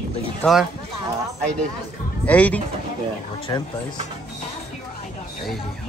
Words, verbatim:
The guitar? Uh, eighty. eighty? Yeah. ochenta es. eighty.